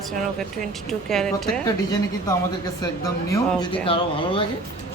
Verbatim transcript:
ওকে twenty two ক্যারেটের প্রত্যেকটা design কিন্তু আমাদের কাছে একদম নিউ। যদি কারো ভালো লাগে